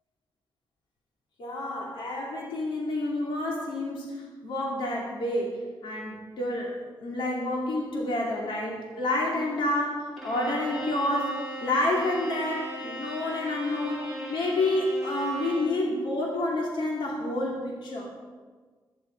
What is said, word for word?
Yeah, everything in the universe seems work that way and to, like working together, like light and dark, order and chaos, life and death, known and unknown. Maybe uh, we need both to understand the whole picture.